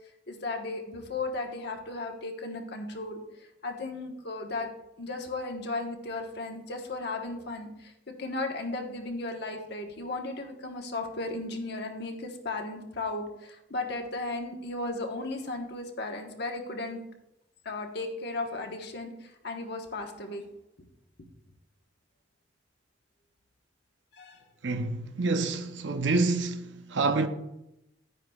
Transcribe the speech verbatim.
is that they before that they have to have taken a control. I think uh, that just for enjoying with your friends, just for having fun, you cannot end up giving your life, right? He wanted to become a software engineer and make his parents proud, but at the end he was the only son to his parents where he couldn't uh, take care of addiction, and he was passed away. Mm. Yes, so this habit